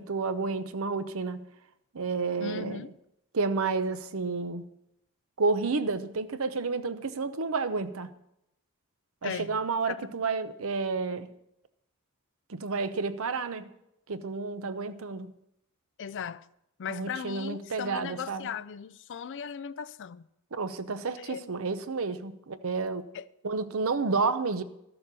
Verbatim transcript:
muito aguente, uma rotina é, Uhum. que é mais assim, corrida, tu tem que estar te alimentando, porque senão tu não vai aguentar. Vai chegar É, uma hora que tu exatamente. vai, é, que tu vai querer parar, né? Porque tu não tá aguentando. Exato. A Mas para rotina mim muito são pegada, sabe? inegociáveis o sono e a alimentação. Não, você tá certíssimo, é isso mesmo. É, quando tu não dorme de